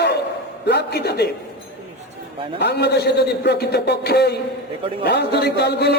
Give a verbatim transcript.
লাভ কি তাতে? বাংলাদেশে যদি প্রকৃতপক্ষে রাজনৈতিক দলগুলো